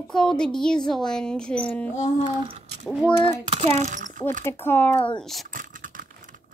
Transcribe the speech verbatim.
called the diesel engine. Uh-huh. Worked with the cars.